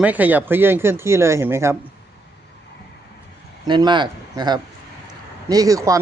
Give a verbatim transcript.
ไม่ขยับเขยื้อนเคลื่อนที่เลยเห็นไหมครับแน่นมากนะครับนี่คือความ